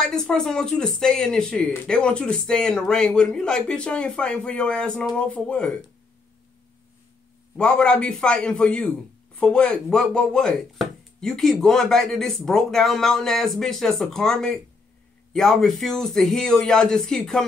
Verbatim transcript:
Like, this person wants you to stay in this shit. They want you to stay in the ring with them. You like, bitch, I ain't fighting for your ass no more. For what? Why would I be fighting for you? For what? What, what, what? You keep going back to this broke down mountain ass bitch that's a karmic. Y'all refuse to heal. Y'all just keep coming.